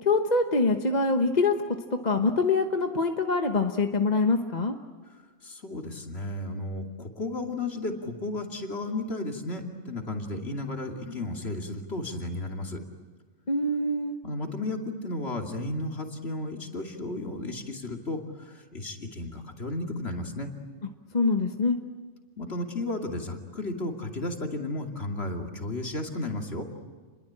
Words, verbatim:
共通点や違いを引き出すコツとか、まとめ役のポイントがあれば教えてもらえますか？そうですね。あの、ここが同じでここが違うみたいですね。ってな感じで言いながら意見を整理すると自然になります。うーん。あのまとめ役ってのは全員の発言を一度拾うよう意識すると意意見が偏りにくくなりますね。あ、そうなんですね。またあのキーワードでざっくりと書き出すだけでも考えを共有しやすくなりますよ。